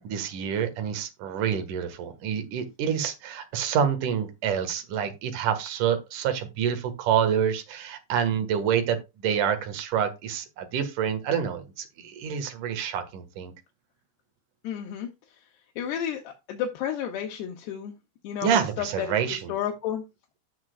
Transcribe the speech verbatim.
this year, and it's really beautiful. It, it, it is something else. Like it have so, such a beautiful colors, and the way that they are construct is a different. I don't know. It's, it is a really shocking thing. Hmm. It really uh, the preservation too. You know, Yeah, with the stuff that is preservation. historical.